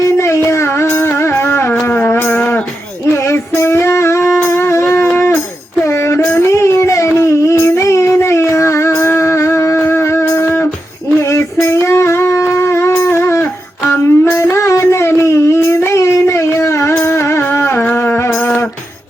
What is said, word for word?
యేసయ్యా తోడు నీడ నీవేనయ్యా యేసయ్యా అమ్మ నాన్న నీవేనయ్యా